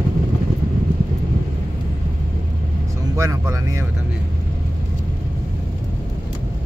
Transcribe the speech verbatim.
Son buenos para la nieve también.